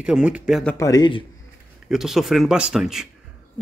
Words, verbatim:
fica muito perto da parede, eu estou sofrendo bastante.